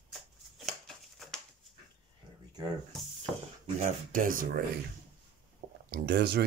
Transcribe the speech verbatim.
There we go. We have Desiree. And Desiree